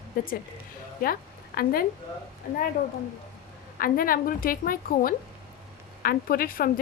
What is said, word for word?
That's it. Yeah, and then and then I'm going to take my cone and put it from this